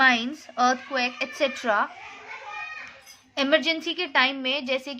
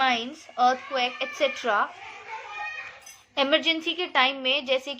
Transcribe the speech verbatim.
Mines, earthquake etcetera. Emergency के time में जैसे